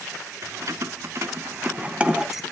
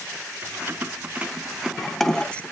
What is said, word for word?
(no speech)